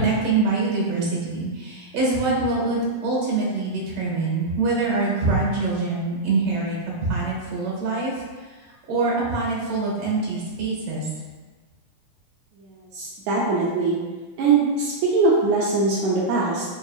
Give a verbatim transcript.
protecting biodiversity is what will ultimately determine whether our grandchildren inherit a planet full of life or a planet full of empty spaces. Yes, definitely. And speaking of lessons from the past,